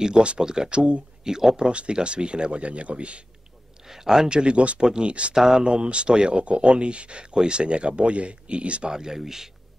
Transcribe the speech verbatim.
i Gospod ga ču i oprosti ga svih nevolja njegovih. Anđeli Gospodnji stanom stoje oko onih koji se njega boje i izbavljaju ih.